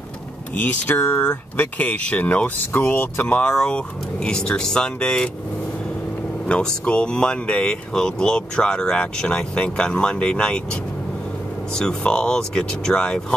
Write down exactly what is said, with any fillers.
Easter vacation. No school tomorrow, Easter Sunday. No school Monday. A little Globetrotter action, I think, on Monday night. Sioux Falls, get to drive home.